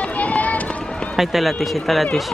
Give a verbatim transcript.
Ahí está la tele, está la tele.